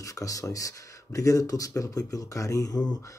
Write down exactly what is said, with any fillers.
notificações. Obrigado a todos pelo apoio e pelo carinho rumo